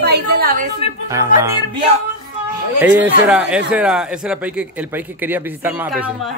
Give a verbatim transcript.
país de la vez. Me pongo más nerviosa. Ese era, ese era, ese era el país que, el país que quería visitar sí, más veces.